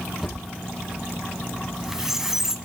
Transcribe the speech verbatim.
(no speech)